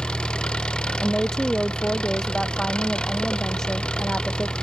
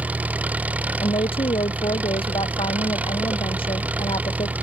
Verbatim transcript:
and no two rode four days without finding of any adventure, and at the fifth